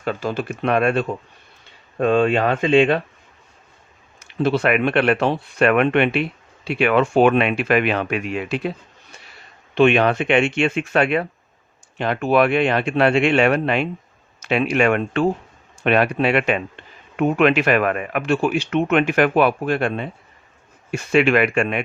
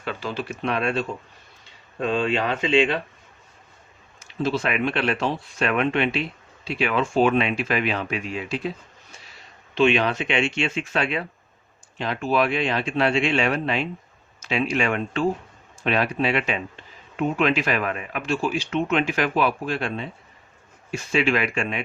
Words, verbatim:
करता हूँ तो कितना आ रहा है देखो, यहाँ से लेगा, देखो साइड में कर लेता हूँ सेवन ट्वेंटी, ठीक है, और फोर नाइन्टी फाइव यहाँ पे दिया है, ठीक है। तो यहाँ से कैरी किया सिक्स आ गया, यहाँ टू आ गया, यहाँ कितना आ जाएगा eleven, nine, ten, eleven, to, और यहाँ कितना आएगा टेन, टू ट्वेंटी फाइव आ रहा है। अब देखो इस टू ट्वेंटी फाइव को आपको क्या करना है, इससे डिवाइड करना है,